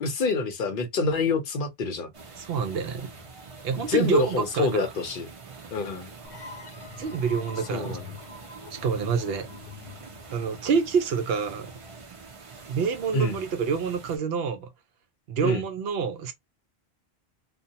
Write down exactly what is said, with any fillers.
薄いのにさ、めっちゃ内容詰まってるじゃん。そうなんだよね。え、本当に全部の本そうでやってほしい。うん。全部両門だから。しかもね、マジで。あの、定期テストとか、名門の森とか両門の風の、両門の